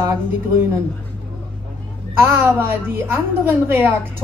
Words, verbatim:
sagen die Grünen. Aber die anderen Reaktoren